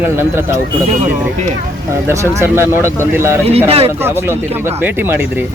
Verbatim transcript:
ನಂತರ ತಾವು ಕೂಡ ಬಂದಿದ್ರಿ, ದರ್ಶನ್ ಸರ್ನ ನೋಡಕ್ ಬಂದಿಲ್ಲ ಯಾವಾಗಲೂ ಅಂತಿದ್ರಿ, ಇವತ್ತು ಭೇಟಿ ಮಾಡಿದ್ರಿ.